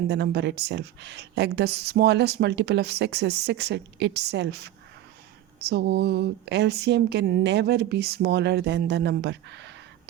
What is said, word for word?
the number itself. Like the smallest multiple of six is six it, itself. So L C M can never be smaller than the number.